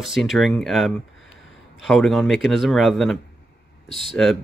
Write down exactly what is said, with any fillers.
centering um, holding on mechanism rather than a, a